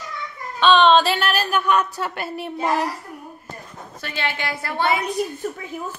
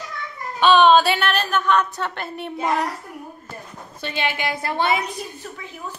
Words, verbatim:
Oh, they're not in the hot tub anymore. Yeah, I have to move them. So yeah, guys, I wanted to superheroes.